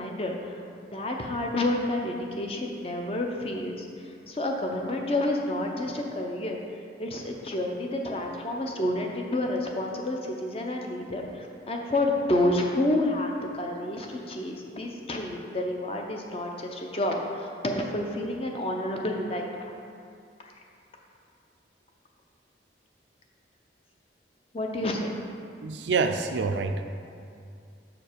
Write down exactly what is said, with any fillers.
reminder that hard work and dedication never fails. So, a government job is not just a career, it's a journey that transforms a student into a responsible citizen and leader. And for those who have the courage to chase this dream, the reward is not just a job, but a fulfilling and honorable life. What do you say? Yes, you're right.